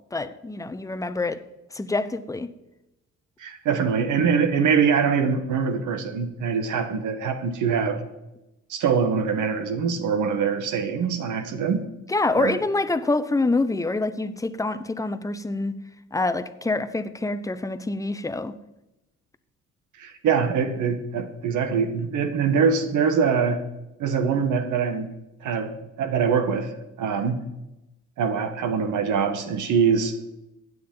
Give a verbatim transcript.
but you know, you remember it subjectively. Definitely, and, and and maybe I don't even remember the person, and I just happen to happen to have stolen one of their mannerisms or one of their sayings on accident. Yeah, or even like a quote from a movie, or like you take on take on the person, uh, like a, char- a favorite character from a T V show. Yeah, it, it, exactly. It, and there's there's a there's a woman that, that I'm kind of that I work with um, at at one of my jobs, and she's